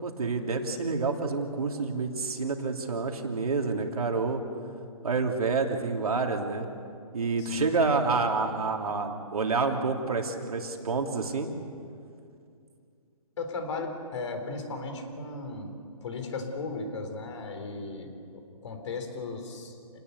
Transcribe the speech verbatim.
Pô, deve ser legal fazer um curso de medicina tradicional chinesa, né, cara? Ou Ayurveda, tem várias, né? E tu chega a, a- a- a olhar um pouco para esses pontos assim? Eu trabalho é, principalmente com políticas públicas, né, e contextos